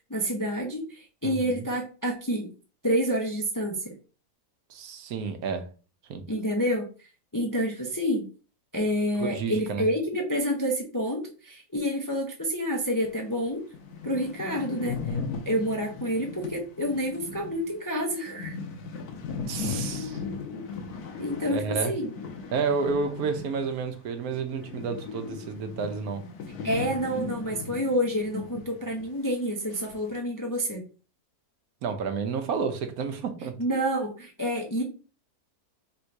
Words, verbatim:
na cidade e ele Uhum. tá aqui, três horas de distância, Sim, é. Sim. entendeu? Então, tipo assim, é, ele, Logística, né? ele que me apresentou esse ponto e ele falou que, tipo assim, ah, seria até bom pro Ricardo, né? Eu morar com ele porque eu nem vou ficar muito em casa. Então, tipo É. assim, É, eu, eu conversei mais ou menos com ele, mas ele não tinha me dado todos esses detalhes, não. é, não, não, mas foi hoje, ele não contou pra ninguém isso, ele só falou pra mim e pra você. Não, pra mim ele não falou, você que tá me falando. Não, é, e